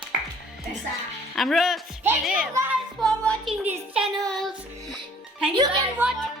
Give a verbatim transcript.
हाम्रो Thank you guys for watching this channel. Thank you, you can watch